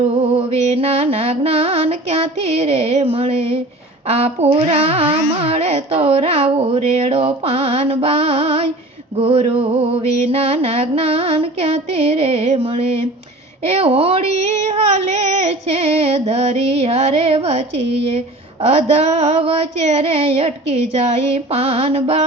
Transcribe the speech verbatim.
વિનાના જ્ઞાન ક્યાંથી રે મળે, આ પૂરા મળે તો રાવું રેડો પાનબાઈ, ગુરુ વિનાના જ્ઞાન ક્યાંથી રે મળે। એ હોળી હાલે છે દરિયા રે વચીએ, અધા વચ્ચે રે અટકી જાય પાનબાઈ।